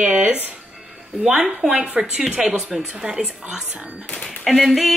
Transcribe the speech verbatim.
is one point for two tablespoons. So that is awesome. And then these